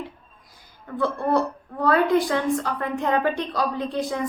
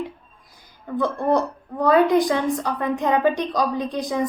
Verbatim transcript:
What is of and therapeutic obligations